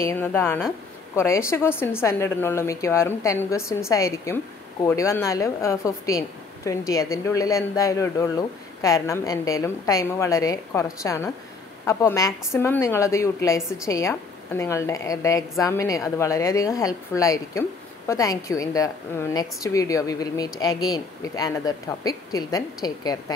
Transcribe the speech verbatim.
ചെയ്യുന്നതാണ്. കുറേശ്ശെ ക്വസ്റ്റ്യൻസ് തന്നെ ഇടുന്നുള്ളൂ, മിക്കവാറും ടെൻ ക്വസ്റ്റ്യൻസ് ആയിരിക്കും, കൂടി വന്നാൽ ഫിഫ്റ്റീൻ ട്വൻറ്റി അതിൻ്റെ ഉള്ളിൽ എന്തായാലും ഇടുള്ളൂ. കാരണം എൻ്റെയിലും ടൈം വളരെ കുറച്ചാണ്. അപ്പോൾ മാക്സിമം നിങ്ങളത് യൂട്ടിലൈസ് ചെയ്യാം. നിങ്ങളുടെ എക്സാമിന് അത് വളരെയധികം ഹെൽപ്ഫുള്ളായിരിക്കും. അപ്പോൾ thank you. In the next video we will meet again with another topic. Till then take care.